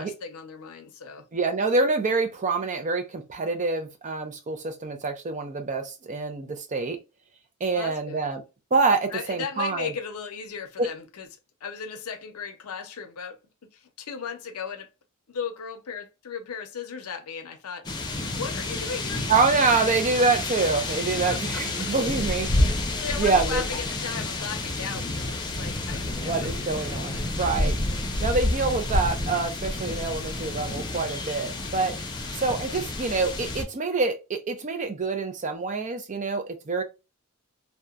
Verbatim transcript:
He thing on their mind, so Yeah, no, they're in a very prominent, very competitive, um, school system. It's actually one of the best in the state, Well, that's and, good. uh but at the That same that might make time, it a little easier for it them 'cause I was in a second grade classroom about two months ago, and a little girl pair threw a pair of scissors at me, and I thought, "What are you doing? You're Oh, yeah, they do that too. They do that too, believe me. I Yeah, wasn't they laughing at the time, I'm laughing now because I'm just like, "How could you do What is this?" going on? Right. Now they deal with that, uh, especially in elementary level quite a bit, but so I just you know, it it's made it it it's made it good in some ways, you know, it's very